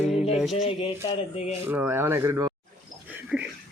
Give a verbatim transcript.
এখন